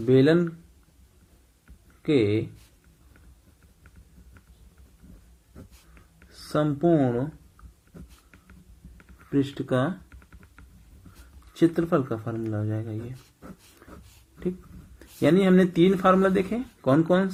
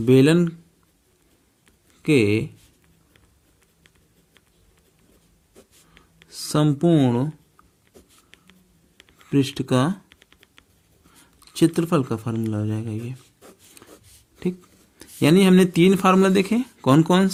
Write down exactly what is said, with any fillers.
बेलन के संपूर्ण पृष्ठ का क्षेत्रफल का फार्मूला हो जाएगा ये। ठीक, यानी हमने तीन फार्मूला देखे, कौन कौन